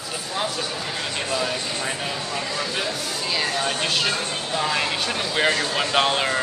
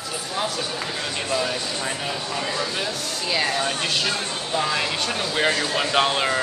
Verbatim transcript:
Flip-flops are going to be like kind of on purpose. Yeah. Uh, you shouldn't buy. You shouldn't wear your one dollar